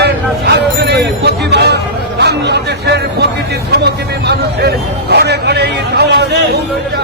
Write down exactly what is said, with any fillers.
আজকের এই প্রতিবাদ বাংলাদেশের প্রতিটি শ্রমজীবী মানুষের ঘরে ঘরে